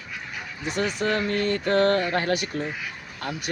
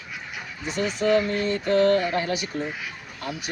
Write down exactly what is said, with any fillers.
जसं जसं मी इथं राहायला शिकलो आमचे